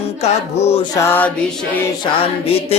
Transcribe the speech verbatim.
भूषा विशेषान्विते